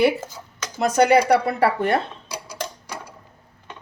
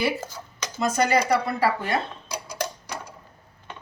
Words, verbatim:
एक मसाले आता आपण टाकूया.